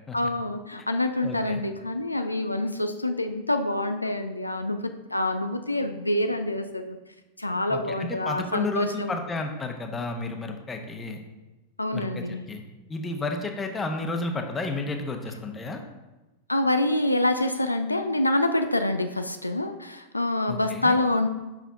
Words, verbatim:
అవును. ఓకే. అన్నట్టుంటారండి. కానీ అవి వన్స్ వస్తుంటే ఎంత బావుంటాయండి. ఆ అనుభూతి ఆ అనుభూతి వేరండి అసలు. చాలా ఓకే. అంటే బావుంటది. ఆ పదకొండు రోజులు సంతోషం. పడతాయంటున్నారు కదా! మీరు మిరపకాయకి, మిరపకాయ అవునండి. చెట్టుకి. ఇది వరి చెట్టయితే అన్ని రోజులు పట్టదా? ఇమ్మీడియేట్‌గా వచ్చేస్తుంటాయా? ఆ! వరి ఎలా చేస్తారంటే అండి నానబెడతారండి ఫస్ట్. ఆహ్, ఓకే. బస్తాలో